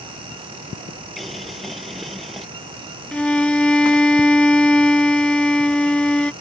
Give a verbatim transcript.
(no speech)